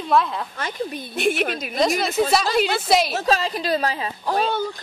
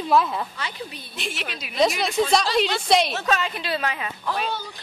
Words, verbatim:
My hair. I can be. You can do. This looks exactly the same. Look what I can do with my hair. Oh, look.